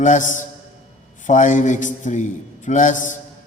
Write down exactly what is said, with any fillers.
plus five x three plus